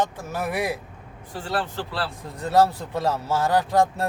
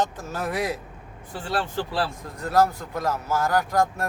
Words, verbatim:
नव्हे सुजलाम सुफलाम सुजलाम सुफलाम महाराष्ट्रात